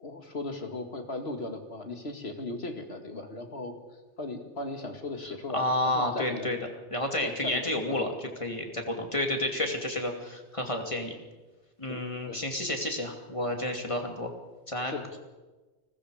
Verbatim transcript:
我说的时候会怕漏掉的话，你先写一封邮件给他，对吧？然后把你把你想说的写出来，然后啊，你再跟他对的对的，然后再再就言之再跟他沟通。有物了，就可以再沟通。对对对，确实这是个很好的建议。对嗯，对，行，谢谢谢谢，我真的学到很多，咱是。